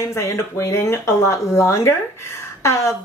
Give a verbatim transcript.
I end up waiting a lot longer. Uh,